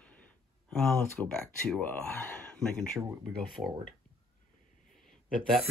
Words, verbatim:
Uh, let's go back to uh, making sure we, we go forward. If that